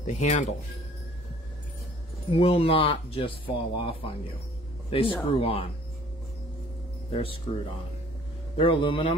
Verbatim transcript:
the handle will not just fall off on you. They no. screw on. They're screwed on. They're aluminum.